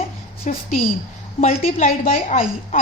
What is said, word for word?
fifteen multiplied by I